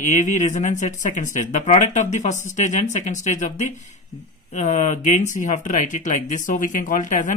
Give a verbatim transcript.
A V resonance at second stage. The product of the first stage and second stage of the uh, gains, you have to write it like this. So we can call it as an